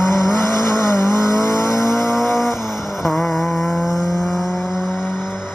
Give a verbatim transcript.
(no speech)